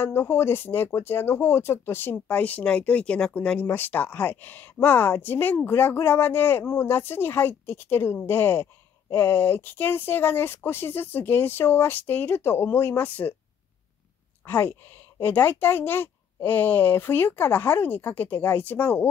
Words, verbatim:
の方ですね。こちらの方をちょっと心配しないといけなくなりました。はい。まあ、地面グラグラはね、もう夏に入ってきてるんで、えー、危険性がね、少しずつ減少はしていると思います。はい。えー、大体ね、えー、冬から春にかけてが一番多い